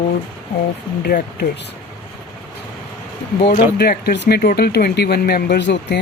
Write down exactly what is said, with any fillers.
Board of directors board of directors में total twenty one members होते हैं।